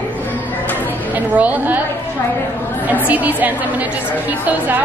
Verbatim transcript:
and roll it up. And see these ends, I'm gonna just keep those out.